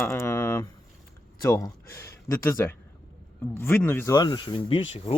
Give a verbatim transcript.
цього ДТЗ. Видно візуально, що він більший,